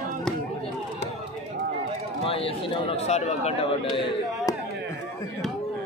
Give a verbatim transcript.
Ma ya sini orang sadwa gada wada.